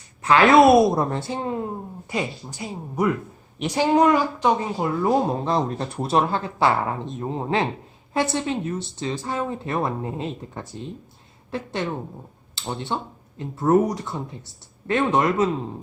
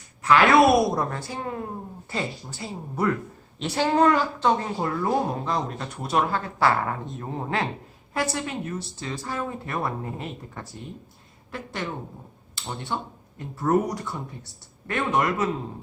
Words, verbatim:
바이오 그러면 생태, 뭐 생물, 이 생물학적인 걸로 뭔가 우리가 조절을 하겠다라는 이 용어는 has been used, 사용이 되어 왔네, 이때까지. 때때로 뭐 어디서? in broad context, 매우 넓은